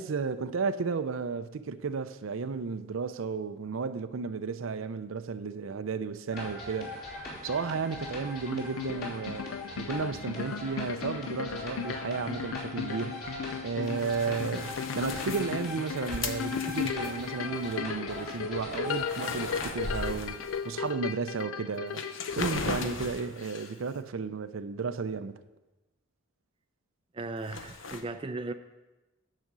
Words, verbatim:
بس كنت قاعد كده وبفتكر كده في أيام الدراسة والمواد اللي كنا بندرسها أيام الدراسة الإعدادي والثانوي وكده. بصراحة يعني كانت أيام جميلة جدا و- وكنا مستمتعين فيها سواء بالدراسة سواء بالحياة عامة بشكل كبير. آه، لما تفتكر الأيام دي مثلا بتفتكر مثلا مين من المدرسين بتوعك أو مين الناس اللي بتفتكرها و- وأصحاب المدرسة وكده. قول لي أنت يعني كده إيه آه، ذكرياتك في الم- في الدراسة دي عامة. آه رجعت لي